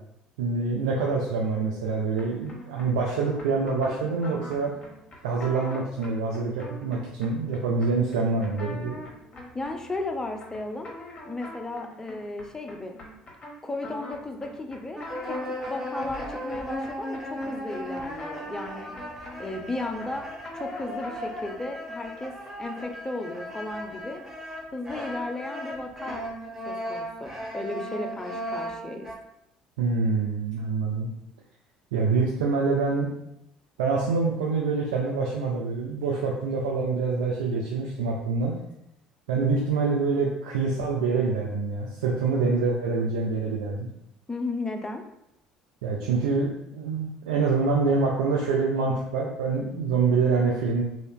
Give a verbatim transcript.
Şimdi ne kadar süren var mesela böyle? Hani başladık bir anda başladın mı yoksa hazırlanmak için, hazırlık yapmak için yapabileceğin süren var mı? Yani şöyle varsayalım. Mesela şey gibi, kovid on dokuzdaki gibi tek tek vakalar çıkmaya başladı ama çok hızlı ilerliyor. Yani bir anda çok hızlı bir şekilde herkes enfekte oluyor falan gibi hızlı ilerleyen bir vaka söz konusu. Öyle bir şeyle karşı karşıyayız. Hmm, anladım. Ya büyük ihtimalle ben ben aslında bu konuyu böyle kendi başıma da böyle boş vaktimde falan biraz daha şey geçirmiştim aklımdan. Ben de büyük ihtimalle böyle kıyısal bir yere giderdim ya. Sırtımı denize verebileceğim bir yere giderdim. Hı hı, neden? Ya çünkü en azından benim aklımda şöyle bir mantık var. Ben zombileri hani film